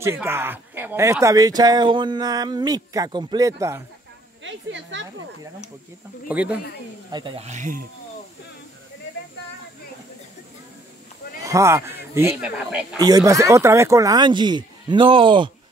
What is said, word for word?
chica. Esta bicha es una mica completa. ¿Qué hice el sapo? Tirar un poquito. ¿Un poquito? Ahí está ya. Ah, y, y hoy va a ser otra vez con la Angie. No.